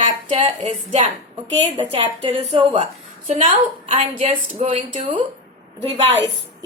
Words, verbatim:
chapter is done. Okay, the chapter is over. So now I'm just going to revise.